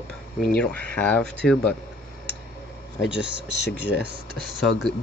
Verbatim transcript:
I mean, you don't have to, but I just suggest. So good.